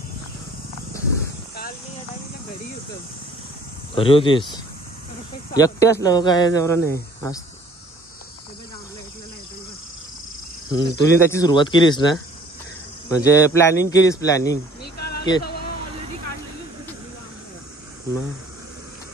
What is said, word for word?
घरी होतीस एकटे असलं काय जवळ नाही आज तुम्ही त्याची सुरुवात केलीस ना म्हणजे प्लॅनिंग केलीस प्लॅनिंग